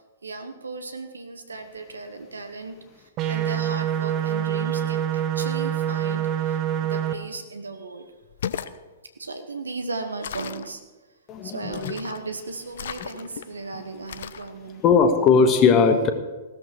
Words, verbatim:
Young person feels that the tra- talent and the hard work and dreams can actually find the place in the world. So I think these are my points. So uh, we have discussed so many things regarding unemployment. Oh, of course, yeah.